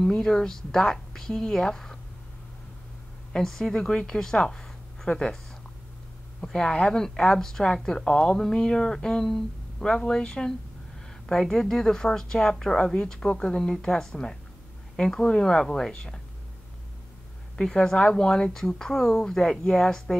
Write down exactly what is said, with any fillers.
meters dot P D F and see the Greek yourself for this. Okay, I haven't abstracted all the meter in Revelation, but I did do the first chapter of each book of the New Testament, including Revelation, because I wanted to prove that yes, they